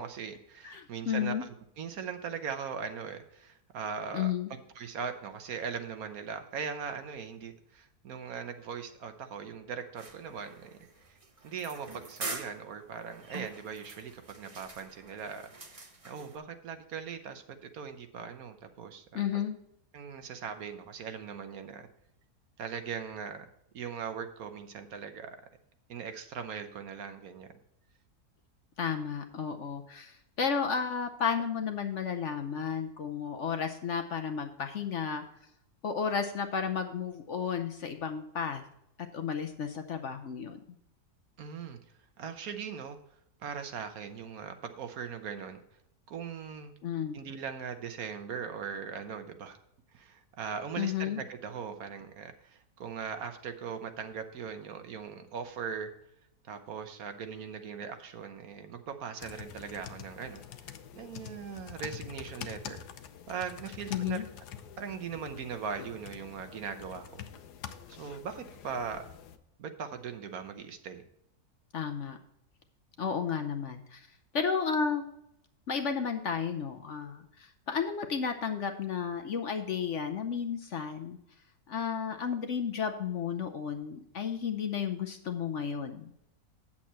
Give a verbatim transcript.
Kasi minsan na Mhm. minsan lang talaga ako ano, eh, ah, Mhm. mag-voice out 'no, kasi alam naman nila. Kaya nga ano, eh, hindi nung, ah, nag-voice out ako yung direktor ko naman, eh, hindi ako mapagsabihan or parang ayan 'di ba usually kapag napapansin nila, "Oh, bakit lagi ka late tapos ba't ito hindi pa ano." Tapos, ah, Mhm. yung nasasabi 'no, kasi alam naman niya na talagang, ah, yung, ah, work ko minsan talaga ine-extra mile ko na lang, ganyan. Tama, oo. Pero, ah, paano mo naman malalaman kung oras na para magpahinga o oras na para mag-move on sa ibang path at umalis na sa trabahong yun? Hmm, actually 'no, para sa'kin yung, ah, pag-offer na gano'n, kung Hmm. hindi lang, ah, December or ano 'di ba, ah, umalis na rin Mhm. agad ako parang, ah, kung, ah, after ko matanggap yun, yu yung offer tapos, ah, gano'n yung naging reaksyon, eh, magpapasa na rin talaga ako ng ano, ng, ah, resignation letter. 'Pag na-feel ko na Mhm. rin na parang hindi naman bina-value 'no, yung, ah, ginagawa ko. So, bakit pa ba't pa ako dun 'di ba mag-i-stay? Tama. Oo nga naman. Pero, ah, maiba naman tayo 'no, ah, paano mo tinatanggap na yung ideya na minsan, ah, ang dream job mo noon ay hindi na yung gusto mo ngayon?